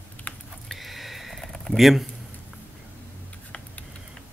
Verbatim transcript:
Bien.